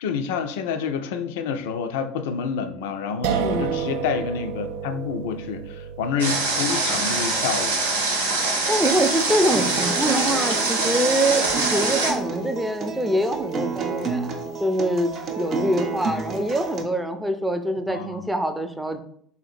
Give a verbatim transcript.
就你像现在这个春天的时候，它不怎么冷嘛，然后呢，我就直接带一个那个摊布过去，往那儿一铺，一躺就是一下午。那如果是这种情况的话，其实其实在我们这边就也有很多公园，就是有绿化，然后也有很多人会说，就是在天气好的时候